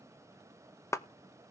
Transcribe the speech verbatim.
(no speech)